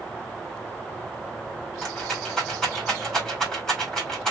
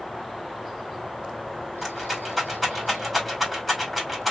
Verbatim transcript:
(no speech)